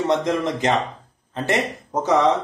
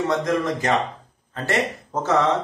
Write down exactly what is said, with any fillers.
మధ్యలో ఉన్న గ్యాప్ అంటే ఒక